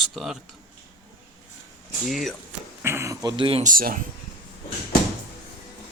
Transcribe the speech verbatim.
Старт. І подивимося,